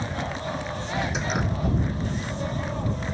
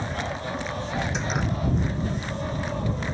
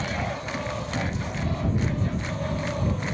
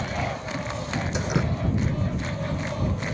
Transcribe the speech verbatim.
(no speech)